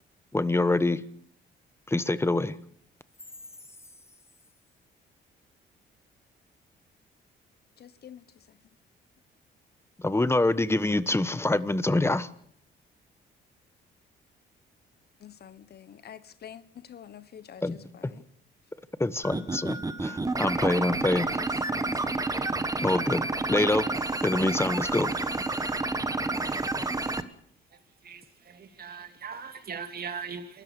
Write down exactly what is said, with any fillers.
When you're ready, please take it away. Just give me two seconds. But we're not already giving you two for five minutes already, huh? Something. I explained to one of your judges why. It's fine, it's fine. I'm playing, I'm playing. All good. Lay low. In the meantime, let's go. Yeah, yeah, yeah.